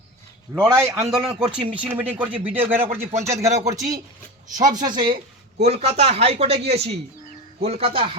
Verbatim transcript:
লড়াই আন্দোলন করছি, মিছিল মিটিং করছি, ভিডিও ঘেরাও করছি, পঞ্চায়েত ঘেরাও করছি, সবশেষে কলকাতা হাইকোর্টে গিয়েছি। কলকাতা